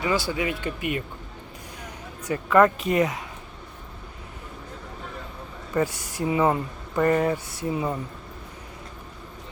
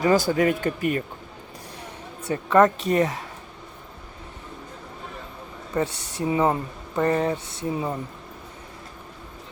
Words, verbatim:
дев'яносто дев'ять копійок. Це какі персинон. Персинон.